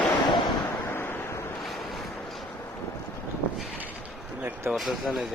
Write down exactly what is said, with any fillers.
দেখতে পাচ্ছেন